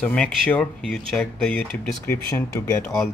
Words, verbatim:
So make sure you check the YouTube description to get all